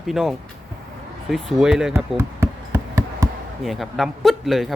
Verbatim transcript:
พี่น้องสวยๆเลยครับผมเนี่ยครับดำปึ๊ดเลยครับ